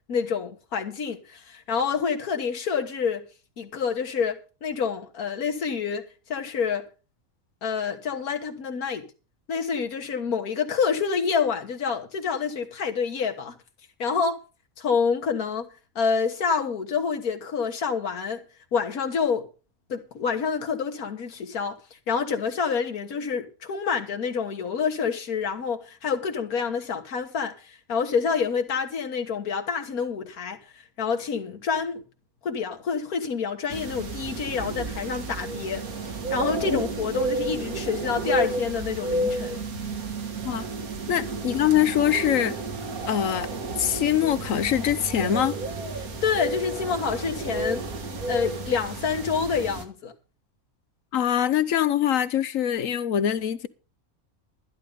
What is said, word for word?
那种环境，然后会特地设置一个就是那种呃类似于像是呃叫 light up the night，类似于就是某一个特殊的夜晚就叫就叫类似于派对夜吧。然后从可能呃下午最后一节课上完，晚上就的晚上的课都强制取消，然后整个校园里面就是充满着那种游乐设施，然后还有各种各样的小摊贩，然后学校也会搭建那种比较大型的舞台，然后请专会比较会会请比较专业那种 D J， 然后在台上打碟，然后这种活动就是一直持续到第二天的那种凌晨。哇，那你刚才说是呃期末考试之前吗？对，就是期末考试前呃两三周的样子。啊，那这样的话，就是因为我的理解。